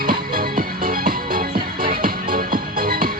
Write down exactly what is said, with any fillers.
(no speech)